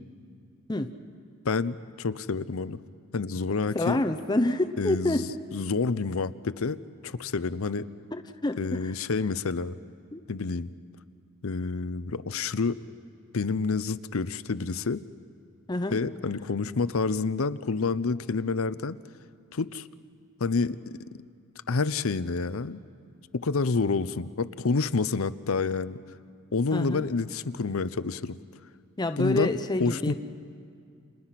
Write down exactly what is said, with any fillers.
Hı. Ben çok severim onu. Hani Sever zoraki misin? e, z- zor bir muhabbete çok severim. Hani e, şey mesela ne bileyim e, böyle aşırı benimle zıt görüşte birisi Aha. ve hani konuşma tarzından kullandığı kelimelerden tut hani her şeyine ya. O kadar zor olsun. Hat konuşmasın hatta yani. Onunla ben Aha. iletişim kurmaya çalışırım. Ya Bundan böyle şey hoşnut. gibi.